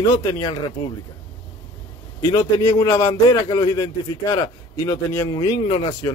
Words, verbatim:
no tenían república, y no tenían una bandera que los identificara, y no tenían un himno nacional.